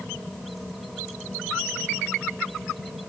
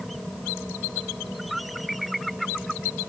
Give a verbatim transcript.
(no speech)